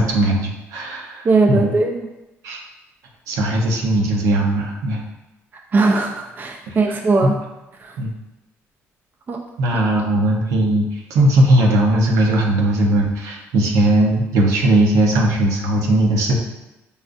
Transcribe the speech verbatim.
这种感觉。对的，对的。小孩子心里就这样嘛。没错。嗯。好。那我们可以今今天也聊了这个，就很多这个以前有趣的一些上学时候经历的事。